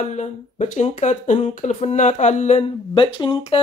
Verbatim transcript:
በጭንቀት እንቅልፍ እናጣለን በጭንቀት